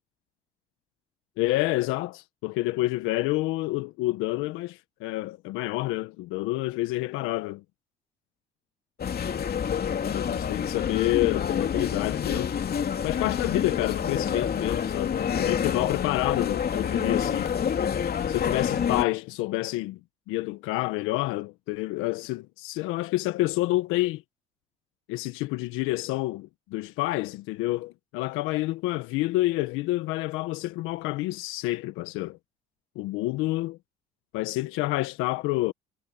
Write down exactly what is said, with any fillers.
É, exato. Porque depois de velho, o, o dano é mais é, é maior, né? O dano às vezes é irreparável. Você tem que saber ter maturidade mesmo. Faz parte da vida, cara, do crescimento mesmo, sabe? Tem que estar preparado no fim, assim. Se eu tivesse pais que soubessem me educar melhor, eu, teria, se, se, eu acho que se a pessoa não tem esse tipo de direção dos pais, entendeu? Ela acaba indo com a vida e a vida vai levar você para o mau caminho sempre, parceiro. O mundo vai sempre te arrastar pro